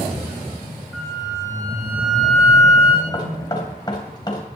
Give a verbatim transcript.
(no speech)